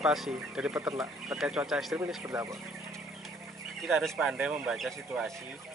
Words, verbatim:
Pasti dari peternak terkait cuaca ekstrim ini seperti apa? Kita harus pandai membaca situasi